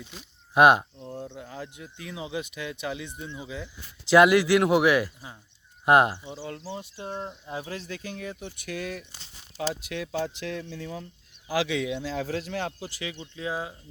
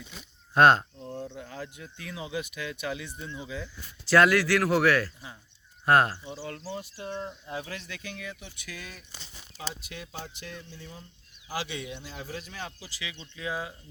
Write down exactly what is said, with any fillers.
हाँ। और आज तीन अगस्त है, चालीस दिन हो गए। चालीस दिन हो गए। हाँ हाँ। और ऑलमोस्ट एवरेज देखेंगे तो छः पाँच छः पाँच छः मिनिमम आ गई है, यानी एवरेज में आपको छः गुठलियाँ